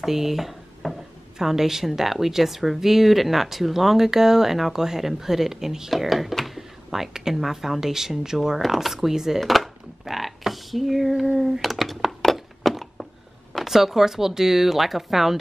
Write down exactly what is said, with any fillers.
the foundation that we just reviewed not too long ago, and I'll go ahead and put it in here, like in my foundation drawer. I'll squeeze it back here. So of course we'll do like a foundation